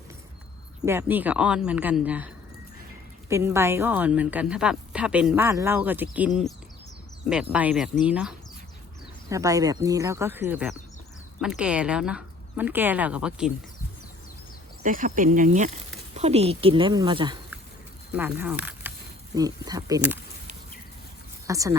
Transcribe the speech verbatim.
แบบนี้ก็อ่อนเหมือนกันจ้ะเป็นใบก็อ่อนเหมือนกันถ้าแบบถ้าเป็นบ้านเราก็จะกินแบบใบแบบนี้เนาะถ้าใบแบบนี้แล้วก็คือแบบมันแก่แล้วเนาะมันแก่แล้วก็พอกินแต่ถ้าเป็นอย่างเงี้ยพอดีกินเลยมันมาจ้ะบ้านเฮานี่ถ้าเป็นลักษณะ